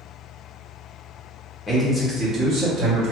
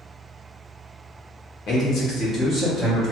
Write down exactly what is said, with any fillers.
eighteen sixty-two, September